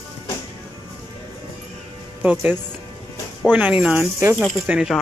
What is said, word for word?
Focus. four ninety-nine. There's no percentage off.